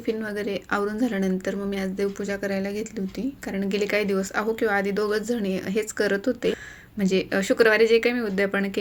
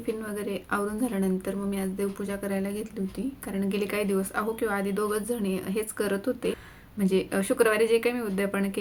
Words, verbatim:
Tiffin वगैरे आवरून झाल्यानंतर मग मी आज देवपूजा करायला घेतली होती, कारण गेले काही दिवस अहो किंवा आधी दोघंच जण हेच करत होते. म्हणजे शुक्रवारी जे काही मी उद्यापन